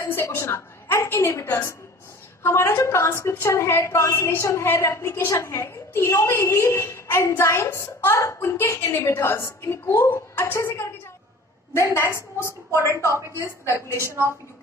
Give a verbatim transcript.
से क्वेश्चन आता है। एंड इनहिबिटर्स भी, हमारा जो ट्रांसक्रिप्शन है, ट्रांसलेशन है, रेप्लिकेशन है, इन तीनों में ही एंजाइम्स और उनके इनहिबिटर्स, इनको अच्छे से करके जाए। Then next most important topic is regulation of